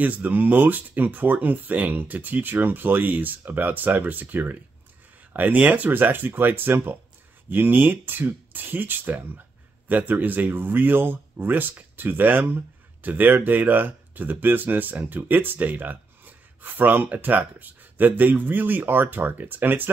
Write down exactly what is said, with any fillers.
is the most important thing to teach your employees about cybersecurity? And the answer is actually quite simple. You need to teach them that there is a real risk to them, to their data, to the business, and to its data from attackers. That they really are targets. And it's not